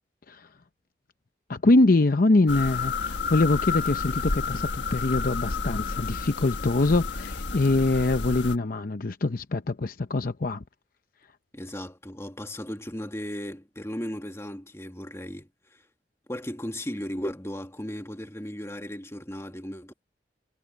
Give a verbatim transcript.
Ah, quindi Ronin, eh, volevo chiederti, ho sentito che hai passato un periodo abbastanza difficoltoso e volevi una mano, giusto, rispetto a questa cosa qua. Esatto, ho passato giornate perlomeno pesanti e vorrei qualche consiglio riguardo a come poter migliorare le giornate, come